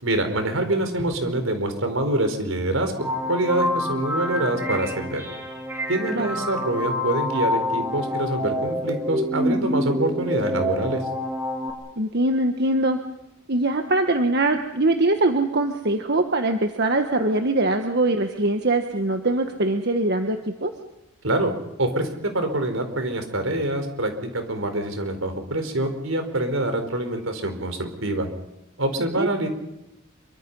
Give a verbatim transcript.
Mira, manejar bien las emociones demuestra madurez y liderazgo, cualidades que son muy valoradas para ascender. Quienes la desarrollan pueden guiar equipos y resolver conflictos, abriendo más oportunidades laborales. Entiendo, entiendo. Y ya para terminar, dime, ¿tienes algún consejo para empezar a desarrollar liderazgo y resiliencia si no tengo experiencia liderando equipos? Claro, ofrécete para coordinar pequeñas tareas, practica tomar decisiones bajo presión y aprende a dar retroalimentación constructiva. Ok. Observar al